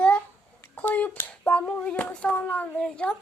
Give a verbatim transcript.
koyup ben bu videoyu sonlandıracağım.